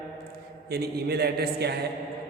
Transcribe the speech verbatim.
यानी email address क्या है,